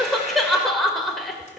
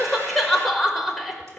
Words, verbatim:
Oh god!